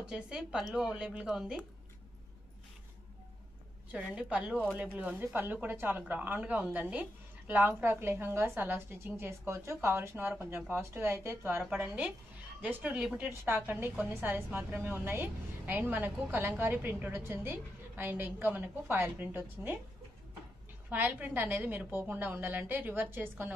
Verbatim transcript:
వచ్చేసి పళ్ళు అవైలబుల్ గా ఉంది చూడండి పళ్ళు అవైలబుల్ గా ఉంది పళ్ళు కూడా చాలా గ్రాండ్ గా ఉందండి లాంగ్ ఫ్రాక్ లెహంగాస్ అలా స్టిచ్చింగ్ చేసుకోవచ్చు కావాల్సిన వారు కొంచెం ఫాస్ట్ గా అయితే త్వరపడండి జస్ట్ లిమిటెడ్ స్టాక్ అండి కొన్ని సారీస్ మాత్రమే ఉన్నాయి అండ్ మనకు కలంకారీ ప్రింట్ వచ్చింది అండ్ ఇంకా మనకు ఫాయిల్ ప్రింట్ వచ్చింది ఫాయిల్ ప్రింట్ అనేది మీరు పోకుండా ఉండాలంటే రివర్స్ చేసుకొని